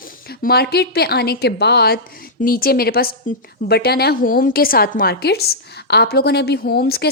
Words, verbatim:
Market पे आने के बाद नीचे मेरे पास बटन है होम के साथ मार्केट्स। आप लोगों ने अभी होम्स के